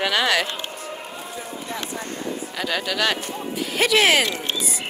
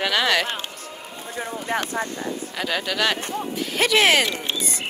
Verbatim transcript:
I don't know. We're doing to walk outside first. I don't, I don't know. Pigeons!